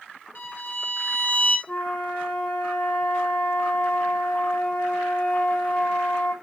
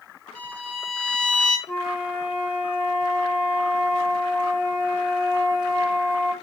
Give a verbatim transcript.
(no speech)